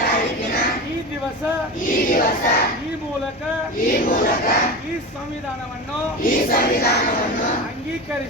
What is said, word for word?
ಈ ದಿವಸ ಈ ಮೂಲಕ ಈ ಸಂವಿಧಾನವನ್ನು ಅಂಗೀಕರಿಸಿ